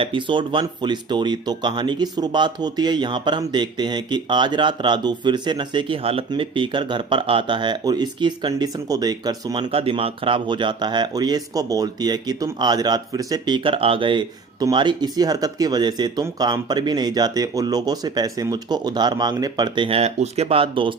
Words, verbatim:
Episode one full story. तो कहानी की शुरुआत होती है। यहाँ पर हम देखते हैं कि आज रात राधू फिर से नशे की हालत में पीकर घर पर आता है और इसकी इस कंडीशन को देखकर सुमन का दिमाग खराब हो जाता है और ये इसको बोलती है कि तुम आज रात फिर से पीकर आ गए, तुम्हारी इसी हरकत की वजह से तुम काम पर भी नहीं जाते और लोगों से पैसे मुझको उधार मांगने पड़ते हैं। उसके बाद दोस्त